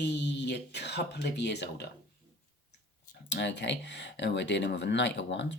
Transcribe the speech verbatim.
a couple of years older. Okay, and we're dealing with a Knight of Wands,